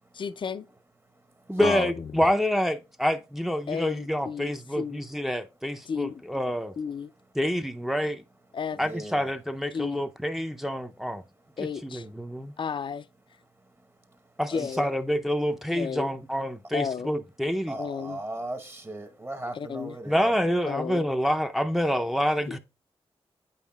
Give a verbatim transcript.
G ten. Man, Um, why did I? I you know you know A you get on B Facebook, you C see that Facebook D uh E dating, right? F I yeah. decided to make a G little page on on get you H like Lulu. I I J decided to make a little page K on on L Facebook dating. Oh shit! What happened N over there? Nah, yeah, I met O a lot. I met a lot of.